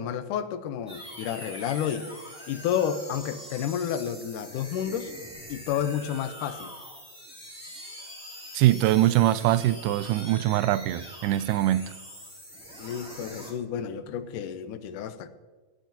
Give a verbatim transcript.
tomar la foto, como ir a revelarlo y, y todo, aunque tenemos los dos mundos y todo es mucho más fácil. Sí, todo es mucho más fácil, todo es un, mucho más rápido en este momento. Listo, Jesús. Bueno, yo creo que hemos llegado hasta